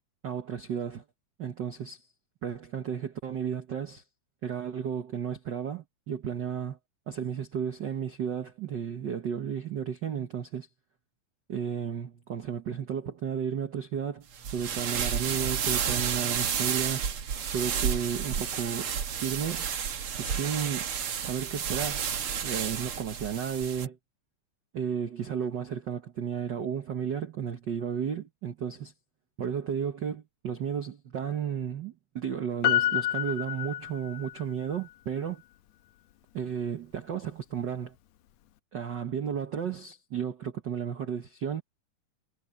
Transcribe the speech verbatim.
a otra ciudad. Entonces, prácticamente dejé toda mi vida atrás. Era algo que no esperaba. Yo planeaba hacer mis estudios en mi ciudad de, de, de origen, de origen. Entonces, eh, cuando se me presentó la oportunidad de irme a otra ciudad, tuve que abandonar amigos, tuve que abandonar a mi familia, tuve que un poco irme y sin saber qué esperar. Eh, no conocía a nadie. Eh, quizá lo más cercano que tenía era un familiar con el que iba a vivir. Entonces, por eso te digo que los miedos dan, digo, lo- los, los cambios dan mucho, mucho miedo, pero eh, te acabas acostumbrando. Ah, viéndolo atrás, yo creo que tomé la mejor decisión.